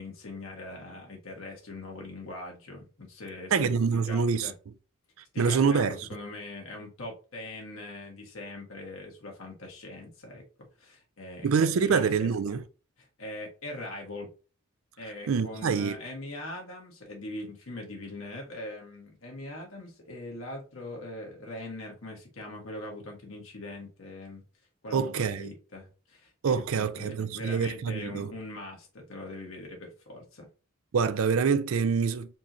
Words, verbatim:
insegnare ai terrestri un nuovo linguaggio. Non so se, Sai che se non me lo ti sono capita. visto? Me lo sono Stimalis, perso. secondo me, è un top dieci di sempre sulla fantascienza, ecco. Mi Eh, potresti ripetere il che nome? è Arrival, eh, Mm, con sai, Amy Adams, è di- il film è di Villeneuve, ehm, Amy Adams e l'altro eh, Renner, come si chiama, quello che ha avuto anche l'incidente ehm, con la ok, motocicletta. ok, Ecco, ok, è penso di aver veramente un, capito. un must, te lo devi vedere per forza. Guarda, veramente mi, so-